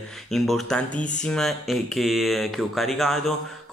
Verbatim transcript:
importantissime e che, che ho caricato.